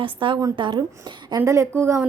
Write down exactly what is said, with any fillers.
చేస్తూ ఉంటారు. ఎండలు ఎక్కువగా